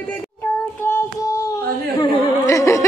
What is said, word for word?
अरे